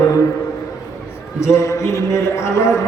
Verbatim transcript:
যে ইলমের আলো